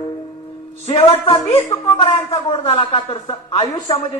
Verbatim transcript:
शेवटचा वीस तुकोबरायांचा गोड झाला का तर आयुष्यामध्ये